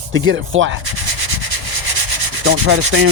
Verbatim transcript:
to get it flat. Don't try to stand